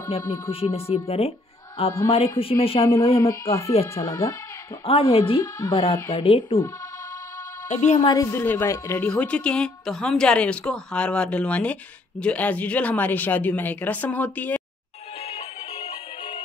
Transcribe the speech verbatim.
अपने अपनी खुशी नसीब करे। आप हमारे खुशी में शामिल हुए, हमें काफ़ी अच्छा लगा। तो आज है जी बारात का डे टू। अभी हमारे दूल्हे भाई रेडी हो चुके हैं, तो हम जा रहे हैं उसको हार वार डलवाने, जो एज यूजुअल हमारे शादियों में एक रस्म होती है।